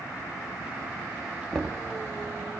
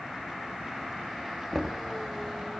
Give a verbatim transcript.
(no speech)